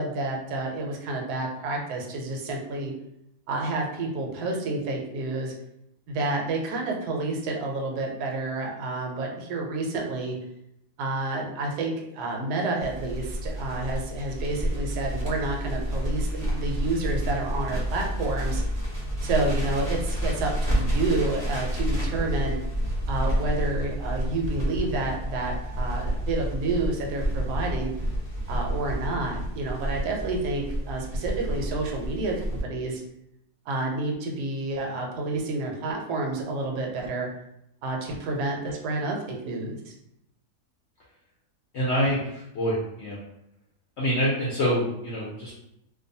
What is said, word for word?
that uh, it was kind of bad practice to just simply uh, have people posting fake news, that they kind of policed it a little bit better. Um, but here recently, uh, I think uh, Meta at least uh, has has basically said we're not going to police the, the users that are on our platforms. So you know it's it's up to you uh, to determine uh, whether uh, you believe that that uh, bit of news that they're providing uh, or not. You know, but I definitely think uh, specifically social media companies uh, need to be uh, policing their platforms a little bit better uh, to prevent the spread of fake news. And I, boy, yeah. I mean, and, and so you know, just